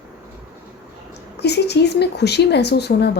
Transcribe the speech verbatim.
किसी चीज़ में खुशी महसूस होना